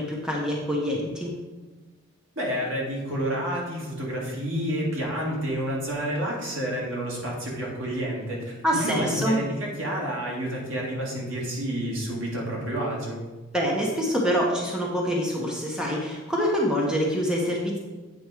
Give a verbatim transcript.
più caldi e accoglienti. Beh, arredi colorati, fotografie, piante e una zona relax rendono lo spazio più accogliente. Ha Inoltre, senso? un'edica chiara aiuta chi arriva a sentirsi subito a proprio agio. Bene, spesso però ci sono poche risorse, sai? Come coinvolgere chi usa i servizi